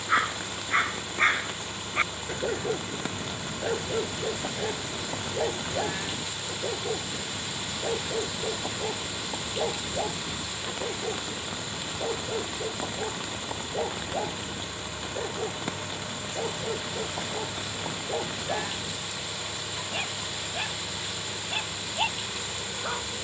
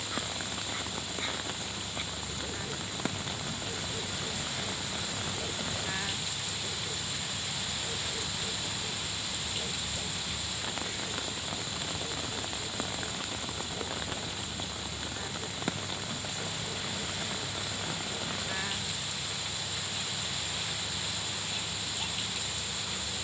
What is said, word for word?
(no speech)